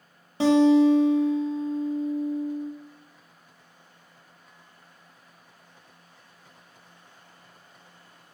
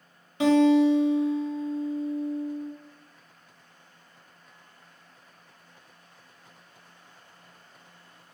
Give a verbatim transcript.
(no speech)